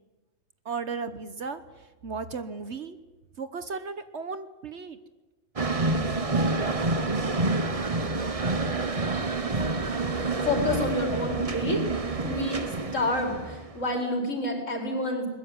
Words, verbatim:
Order a pizza, watch a movie, focus on your own plate. Focus on your own plate. We starve while looking at everyone's